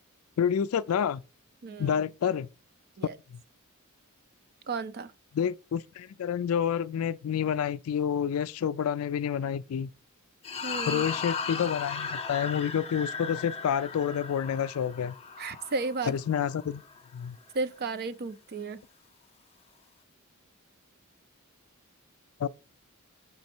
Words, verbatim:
Producer था, हम्म। Director. Yes. कौन था? देख उस टाइम करण जौहर ने नहीं बनाई थी वो, यश चोपड़ा ने भी नहीं बनाई थी। हम्म। रोहित शेट्टी तो बना ही नहीं सकता है मूवी, क्योंकि उसको तो सिर्फ कार तोड़ने फोड़ने का शौक है। सही और बात। इसमें ऐसा कुछ नहीं है। सिर्फ कारें ही टूटती हैं।